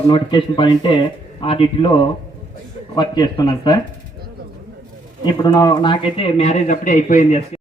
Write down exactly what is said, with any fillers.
Notification పాయింటే ఆడిట్లో work చేస్తున్నాను sir. ఇప్పుడు నా నాకైతే మ్యారేజ్ అప్పుడే అయిపోయింది.